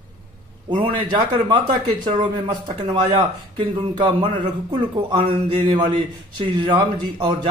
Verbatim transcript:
उन्होंने जाकर माता के चरणों में मस्तक नवाया, किंतु उनका मन रघुकुल को आनंद देने वाले श्री राम जी और